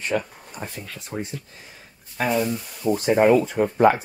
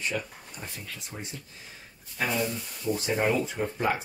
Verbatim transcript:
I think that's what he said. Um, or said I ought to have blacked